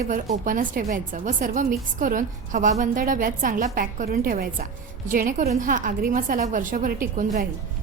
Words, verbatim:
वर ओपनच ठेवायचं व सर्व मिक्स करून हवाबंद डब्यात चांगला पॅक करून ठेवायचा, जेणेकरून हा आगरी मसाला वर्षभर टिकून राहील।